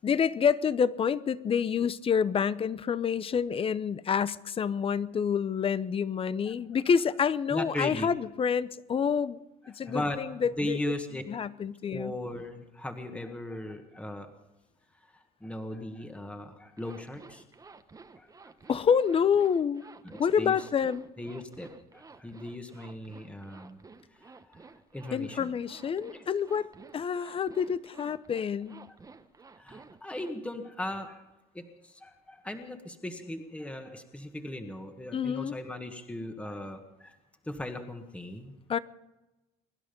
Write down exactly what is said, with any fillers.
Did it get to the point that they used your bank information and asked someone to lend you money? Because I Not know I really, had friends. Oh, it's a good thing but that they it, use it it. happened to you. Or have you ever uh, know the uh, loan sharks? Oh no! Yes, What they about use them? they used it. They, they use my um, information. Information? Yes. And what? Uh, how did it happen? I don't. Uh, it's. I'm not specifically uh, specifically know, uh, and also I Mm-hmm. managed to uh, to file a complaint.